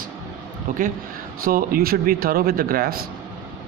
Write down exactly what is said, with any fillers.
Okay, so you should be thorough with the graphs.